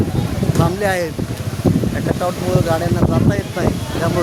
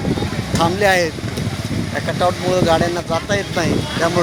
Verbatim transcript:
थांबले आहेत. त्या कटआउटमुळं गाड्यांना जाता येत नाही, त्यामुळे